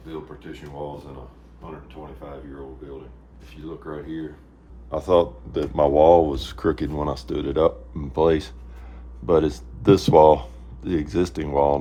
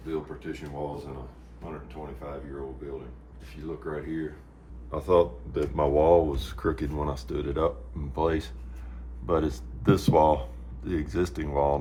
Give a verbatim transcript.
build partition walls in a one hundred twenty-five year old building. If you look right here, I thought that my wall was crooked when I stood it up in place, but it's this wall, the existing wall.